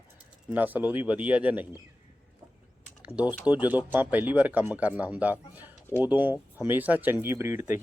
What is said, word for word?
ਨਸਲ ਉਹਦੀ ਵਧੀਆ ਜਾਂ ਨਹੀਂ। ਦੋਸਤੋ ਜਦੋਂ ਆਪਾਂ ਪਹਿਲੀ ਵਾਰ ਕੰਮ ਕਰਨਾ ਹੁੰਦਾ ਉਦੋਂ ਹਮੇਸ਼ਾ ਚੰਗੀ ਬਰੀਡ 'ਤੇ ਹੀ